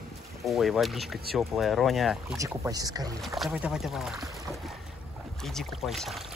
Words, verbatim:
Ой, водичка теплая. Роня, иди купайся скорее. Давай, давай, давай. Иди купайся.